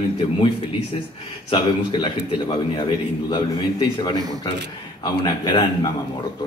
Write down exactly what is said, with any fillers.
Muy felices, sabemos que la gente la va a venir a ver indudablemente y se van a encontrar a una gran Mama Morton.